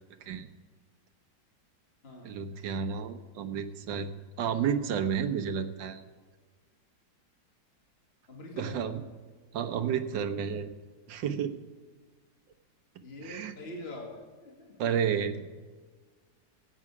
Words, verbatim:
Okay. Ludhiana, Amritsar, Amritsar में है मुझे लगता है। हाँ, हाँ, अमृतसर में है। अरे